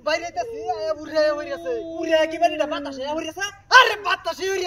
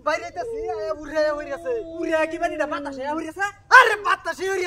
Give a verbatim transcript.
বাইরেতেছি আয়া উড়ে উড়ে আছে উড়ে কি বাড়িটা বাতাসে উড়ে আছে আরে বাতাসে